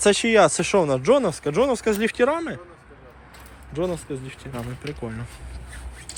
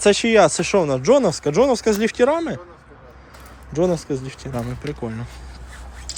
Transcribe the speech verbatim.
Це чия? Це що в нас? Джоновська? Джоновська з ліфтерами? Джоновська з ліфтерами, прикольно.